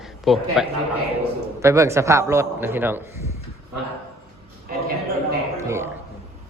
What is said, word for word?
โอ้ไปไปเบิ่งสภาพรถนะพี่น้องนี่